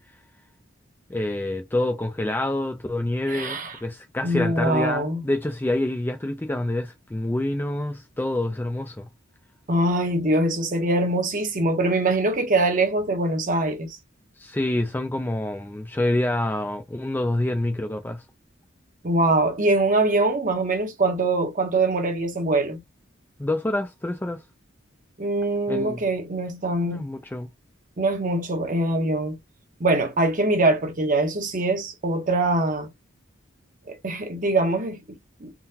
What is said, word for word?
Eh, todo congelado, todo nieve, porque es casi la Antártida. Wow. De hecho, sí, hay guías turísticas donde ves pingüinos, todo, es hermoso. Ay, Dios, eso sería hermosísimo, pero me imagino que queda lejos de Buenos Aires. Sí, son como, yo diría, uno o dos días en micro capaz. Wow. ¿Y en un avión, más o menos, cuánto, cuánto demoraría ese vuelo? Dos horas, tres horas, Mm, ok, en, no es no es tan, mucho. no es mucho en avión. Bueno, hay que mirar porque ya eso sí es otra, digamos,